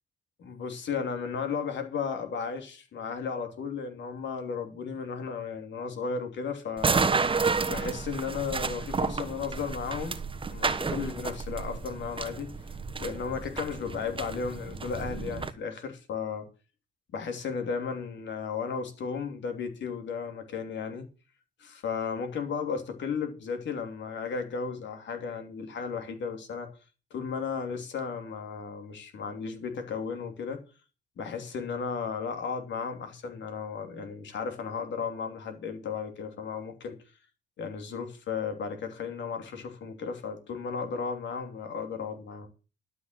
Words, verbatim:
بصي، انا من النوع اللي هو بحب ابقى عايش مع اهلي على طول، لان هما اللي ربوني من واحنا يعني من وانا صغير وكده. فبحس ان انا لو في فرصه ان انا افضل معاهم، مش بقول بنفسي لا افضل معاهم عادي، لان هما كده كده مش ببقى عيب عليهم، لان دول اهلي يعني في الاخر. فبحس ان دايما وانا وسطهم ده بيتي وده مكاني يعني. فممكن بقى ابقى استقل بذاتي لما اجي اتجوز او حاجه، يعني دي الحاجه الوحيده. بس انا طول ما انا لسه ما مش ما عنديش بيت اكونه وكده، بحس ان انا لا اقعد معاهم احسن. ان انا يعني مش عارف انا هقدر اقعد معاهم لحد امتى بعد كده، فما ممكن يعني الظروف آه، بعد كده تخليني إن انا ما اعرفش اشوفهم وكده. فطول ما انا اقدر اقعد معاهم لا اقدر اقعد معاهم.